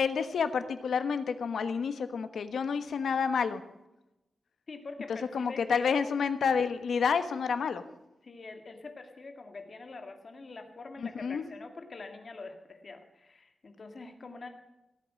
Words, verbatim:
él decía particularmente como al inicio, como que yo no hice nada malo. Sí, porque entonces como que tal vez en su mentalidad eso no era malo. Sí, él, él se percibe como que tiene la razón en la forma en la que uh-huh. reaccionó porque la niña lo despreciaba. Entonces es como una